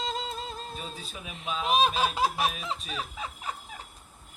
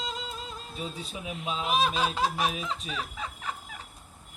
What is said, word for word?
যদি শোনে মা মেয়েকে মেরেছে